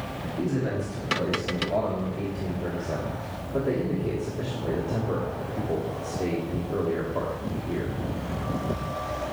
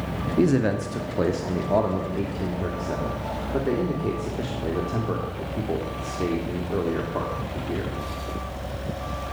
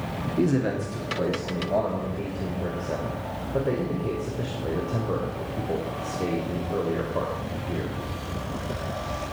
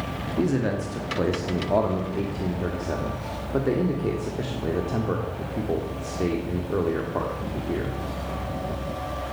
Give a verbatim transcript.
These events took place in the autumn of eighteen thirty-seven, but they indicate sufficiently the temper that people stayed in the earlier part of the year.